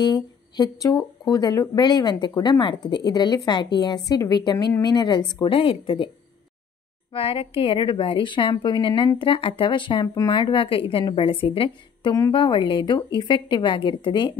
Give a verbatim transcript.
ಹೆಚ್ಚು ಕೂದಲು ಬೆಳೆಯುವಂತೆ ಕೂಡ ಮಾಡ್ತದೆ. ಇದರಲ್ಲಿ ಫ್ಯಾಟಿ ಆ್ಯಸಿಡ್, ವಿಟಮಿನ್, ಮಿನರಲ್ಸ್ ಕೂಡ ಇರ್ತದೆ. ವಾರಕ್ಕೆ ಎರಡು ಬಾರಿ ಶ್ಯಾಂಪುವಿನ ನಂತರ ಅಥವಾ ಶ್ಯಾಂಪು ಮಾಡುವಾಗ ಇದನ್ನು ಬಳಸಿದರೆ ತುಂಬ ಒಳ್ಳೆಯದು, ಇಫೆಕ್ಟಿವ್ ಆಗಿರ್ತದೆ.